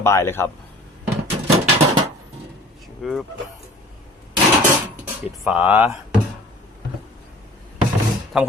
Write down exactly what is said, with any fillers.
สบายเลยครับปิดฝาทำ